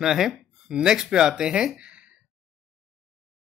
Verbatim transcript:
है। नेक्स्ट पे आते हैं,